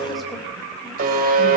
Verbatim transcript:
(no speech)